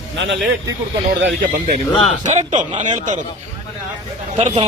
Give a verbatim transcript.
ನಾನಲ್ಲಿ ಟೀ ಕುಡ್ಕೊಂಡು ನೋಡಿದೆ, ಅದಕ್ಕೆ ಬಂದೆ. ಕರೆಕ್ಟ್, ನಾನು ಹೇಳ್ತಾ ಇರೋದು.